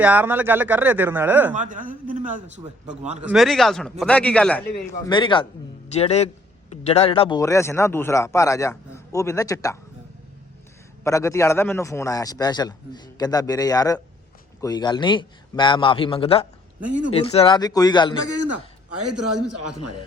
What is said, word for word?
ਪਿਆਰ ਨਾਲ ਗੱਲ ਕਰ ਰਿਹਾ ਤੇਰੇ ਨਾਲ। ਮੇਰੀ ਗੱਲ ਸੁਣ, ਪਤਾ ਕੀ ਗੱਲ ਹੈ ਮੇਰੀ ਗੱਲ, ਜਿਹੜੇ ਜਿਹੜਾ ਜਿਹੜਾ ਬੋਲ ਰਿਹਾ ਸੀ ਨਾ ਦੂਸਰਾ ਭਾਰਾ ਜਾ, ਉਹ ਪੀਂਦਾ ਚਿੱਟਾ। ਪ੍ਰਗਤੀ ਵਾਲਾ ਦਾ ਮੈਨੂੰ ਫੋਨ ਆਇਆ ਸਪੈਸ਼ਲ, ਕਹਿੰਦਾ ਵੀਰੇ ਯਾਰ ਕੋਈ ਗੱਲ ਨਹੀਂ, ਮੈਂ ਮਾਫੀ ਮੰਗਦਾ, ਇਸ ਤਰ੍ਹਾਂ ਦੀ ਕੋਈ ਗੱਲ ਨਹੀਂ। ਆਏ ਦਰਾਜ ਵਿੱਚ ਹੱਥ ਮਾਰਿਆ